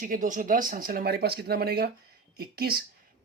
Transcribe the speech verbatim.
ठीक है, दो सौ दस आंसर हमारे पास कितना बनेगा इक्कीस।